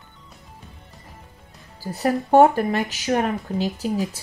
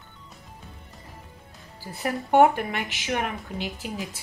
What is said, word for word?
to thin pot and make sure I'm connecting the